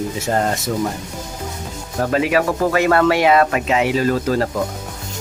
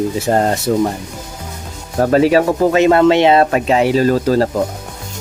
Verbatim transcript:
dito sa suman. Babalikan ko po kayo mamaya pagka iluluto na po.